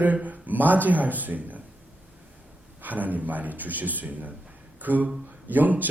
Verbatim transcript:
맞이할 수 있는, 하나님만이 주실 수 있는 그 영적